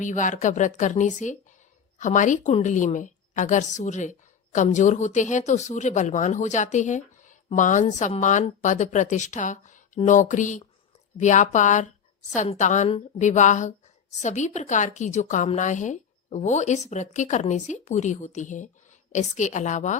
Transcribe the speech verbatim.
रविवार का व्रत करने से हमारी कुंडली में अगर सूर्य कमजोर होते हैं तो सूर्य बलवान हो जाते हैं। मान सम्मान, पद प्रतिष्ठा, नौकरी, व्यापार, संतान, विवाह, सभी प्रकार की जो कामनाएं हैं वो इस व्रत के करने से पूरी होती हैं। इसके अलावा